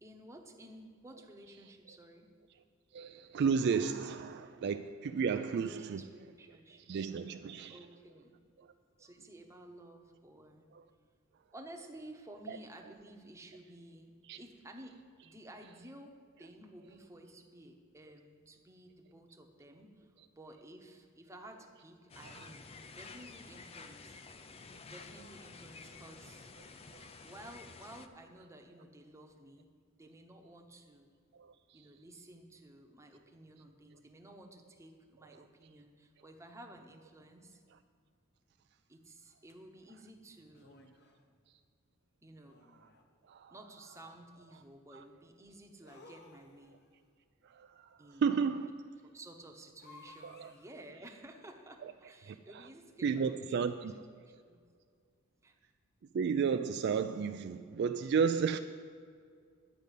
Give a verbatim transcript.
In what? In what relationship? Sorry. Closest, like people you are close to, Closest relationship. relationship. Okay. So is it about love or honestly for me, I believe it should be it I mean the ideal thing will be for it to be um to be the both of them. But if if I had to pick, I don't know. Definitely influence. Definitely influence because while while I know that you know they love me, they may not want to you know listen to my opinion on things. They may not want to take my opinion. But if I have an influence, it's it will be easy to you know not to sound evil, but it will be easy to like get my way in in some sort of situations. Yeah. It'll be easy to get Please my not to way in sound some evil. situations. You say you don't want to sound evil, but you just